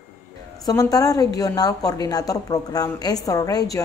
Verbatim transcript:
Sementara Regional Koordinator Program Eastern Region